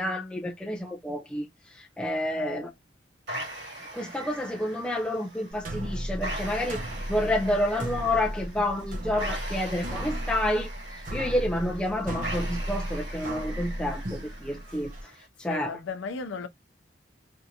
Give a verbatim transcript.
anni, perché noi siamo pochi. Eh, questa cosa secondo me a loro un po' infastidisce, perché magari vorrebbero la nuora che va ogni giorno a chiedere come stai. Io ieri mi hanno chiamato ma ho risposto perché non ho avuto il tempo, per dirti. Cioè, vabbè, ma io non lo